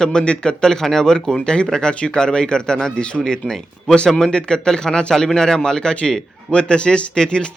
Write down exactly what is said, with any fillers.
संबंधित कत्तलखान्यावर कोणत्याही प्रकारची कारवाई करताना दिसून येत नाही व संबंधित कत्तलखाना चालविणाऱ्या मालकाचे व तसेच तेथील